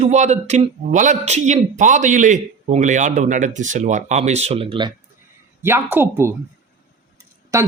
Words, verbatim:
ஆசீர்வாதத்தின் வளர்ச்சியின் பாதையிலே உங்களை ஆண்டவர் நடத்தி செல்வார். ஆமென் சொல்லுங்களேன். யாக்கோப்பு தன்